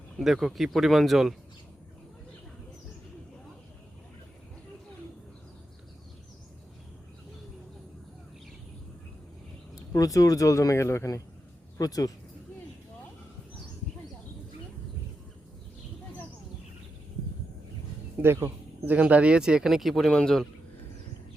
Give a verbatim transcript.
দেখো কি পরিমাণ জল। প্রচুর জল জমে গেল এখানে, প্রচুর। দেখো যেখানে দাঁড়িয়েছি এখানে কি পরিমাণ জল।